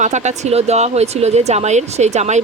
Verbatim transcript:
মাথাটা ছিল দেওয়া হয়েছিল যে জামাইয়ের, সেই জামাই